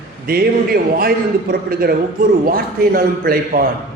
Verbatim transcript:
தேவனுடைய வாயிலிருந்து புறப்படுகிற ஒவ்வொரு வார்த்தையினாலும் பிழைப்பான்.